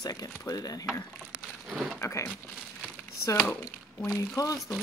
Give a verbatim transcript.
second, put it in here. Okay, so when you close the